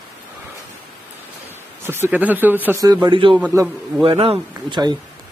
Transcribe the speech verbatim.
सबसे कहते हैं सबसे सबसे बड़ी जो मतलब वो है ना ऊंचाई